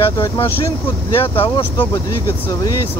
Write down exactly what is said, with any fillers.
Готовить машинку для того, чтобы двигаться в рейс.